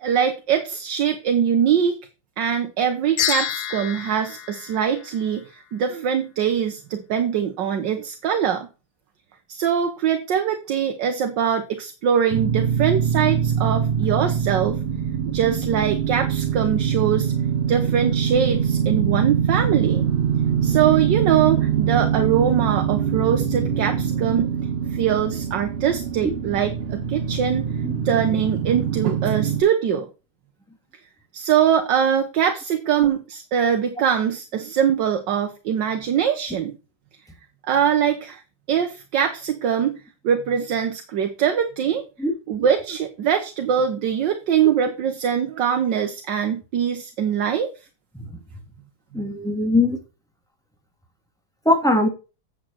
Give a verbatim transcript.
Like it's cheap and unique, and every capsicum has a slightly different taste depending on its color. So, creativity is about exploring different sides of yourself, just like capsicum shows different shades in one family. So, you know, the aroma of roasted capsicum feels artistic, like a kitchen turning into a studio. So, a capsicum uh, becomes a symbol of imagination. Uh, like if capsicum represents creativity, which vegetable do you think represent calmness and peace in life? Mm, for calm.